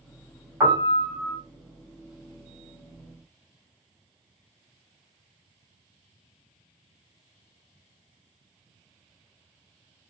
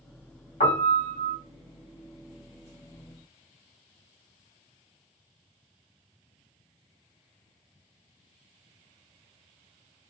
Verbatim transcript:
(no speech)